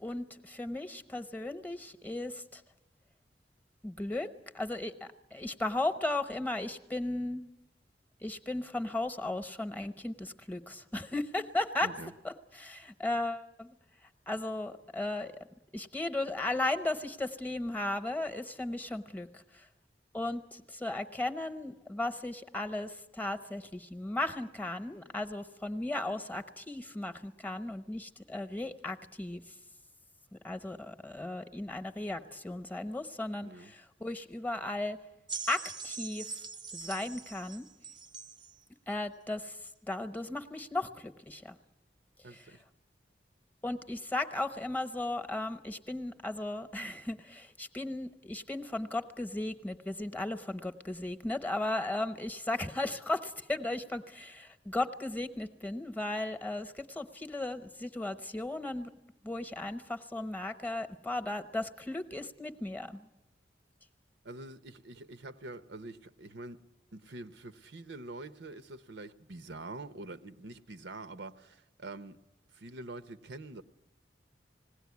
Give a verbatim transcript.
Und für mich persönlich ist Glück, also ich, ich behaupte auch immer, ich bin, ich bin von Haus aus schon ein Kind des Glücks. Mhm. äh, also äh, ich gehe durch, allein, dass ich das Leben habe, ist für mich schon Glück. Und zu erkennen, was ich alles tatsächlich machen kann, also von mir aus aktiv machen kann und nicht äh, reaktiv, also äh, in einer Reaktion sein muss, sondern mhm. wo ich überall aktiv sein kann, äh, das, das macht mich noch glücklicher. Und ich sage auch immer so, ähm, ich bin, also ich bin, ich bin von Gott gesegnet. Wir sind alle von Gott gesegnet, aber ähm, ich sage halt trotzdem, dass ich von Gott gesegnet bin, weil äh, es gibt so viele Situationen, wo ich einfach so merke, boah, da, das Glück ist mit mir. Also ich, ich, ich habe ja, also ich, ich meine, für, für viele Leute ist das vielleicht bizarr oder nicht bizarr, aber ähm, viele Leute kennen